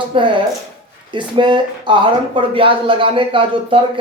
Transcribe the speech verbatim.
प्रश्न है, इसमें आहरण पर ब्याज लगाने का जो तर्क